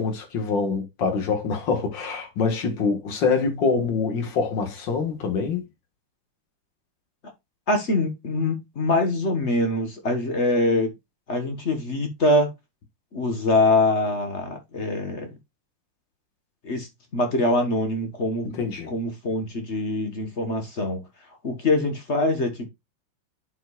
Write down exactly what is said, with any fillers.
fontes que vão para o jornal, mas tipo, serve como informação também? Assim, hum, mais ou menos. A, ge- é, a gente evita usar é, esse material anônimo como, Entendi. como fonte de, de informação. O que a gente faz é tipo,